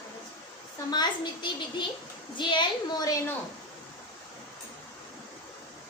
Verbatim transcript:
समास मिति विधि, G L Moreno.